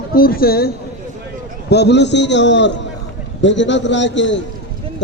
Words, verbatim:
से बबलू सिंह और बैजनाथ राय के